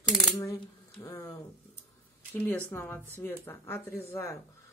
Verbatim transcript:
пурпурный, э, телесного цвета. Отрезаю